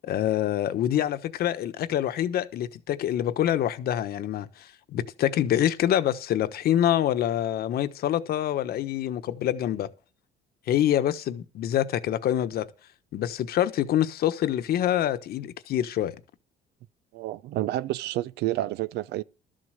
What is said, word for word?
آه ودي على فكرة الأكلة الوحيدة اللي تتاكل، اللي باكلها لوحدها، يعني ما بتتاكل بعيش كده بس، لا طحينة ولا مية سلطة ولا أي مقبلات جنبها. هي بس بذاتها كده، قايمة بذاتها، بس بشرط يكون الصوص اللي فيها تقيل كتير شوية. اه انا بحب الصوصات الكتير على فكره في اي